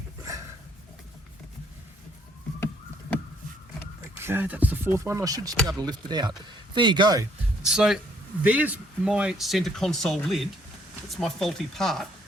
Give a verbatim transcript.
Okay, that's the fourth one. I should just be able to lift it out. There you go. So there's my centre console lid. That's my faulty part.